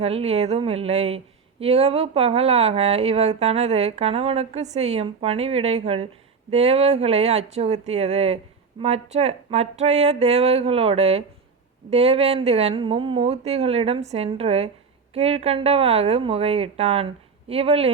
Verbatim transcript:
ஏதும் இல்லை. இரவு பகலாக இவர் தனது கணவனுக்கு செய்யும் பணிவிடைகள் தேவர்களை அச்சுறுத்தியது. மற்ற மற்றைய தேவர்களோடு தேவேந்திரன் மும்மூர்த்திகளிடம் சென்று கீழ்கண்டவாறு முறையிட்டான். இவளின்